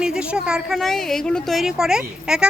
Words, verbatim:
নিজস্ব কারখানায় এইগুলো তৈরি করে, একা